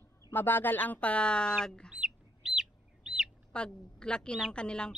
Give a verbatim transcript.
mabagal ang pag paglaki ng kanilang